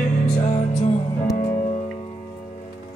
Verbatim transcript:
I don't